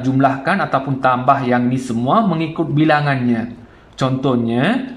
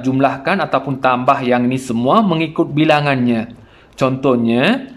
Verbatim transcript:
jumlahkan ataupun tambah yang ni semua mengikut bilangannya. Contohnya,